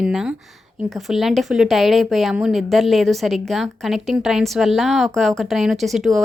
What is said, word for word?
నిన్న ఇంకా ఫుల్ అంటే ఫుల్ టైర్డ్ అయిపోయాము, నిద్ర లేదు సరిగ్గా. కనెక్టింగ్ ట్రైన్స్ వల్ల ఒక ఒక ట్రైన్ వచ్చేసి టూ అవర్స్